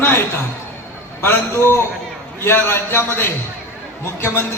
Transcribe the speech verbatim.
येतात, परंतु या राज्यामध्ये मुख्यमंत्री